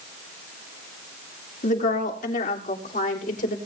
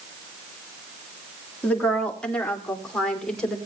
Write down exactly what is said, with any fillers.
The girl and their uncle climbed into the